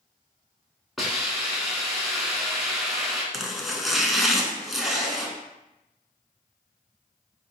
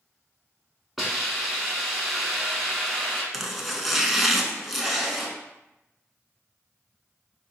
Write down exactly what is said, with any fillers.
(no speech)